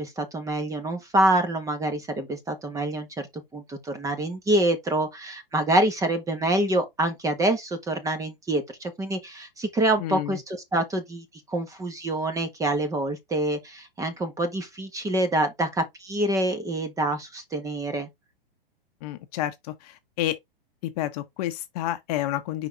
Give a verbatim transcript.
stato meglio non farlo, magari sarebbe stato meglio a un certo punto tornare indietro, magari sarebbe meglio anche adesso tornare indietro, cioè quindi si crea un po' Mh. questo stato di di confusione che alle volte è anche un po' difficile da da capire e da sostenere. Mh, certo. E ripeto, questa è una condi